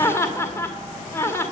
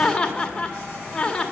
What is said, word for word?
(no speech)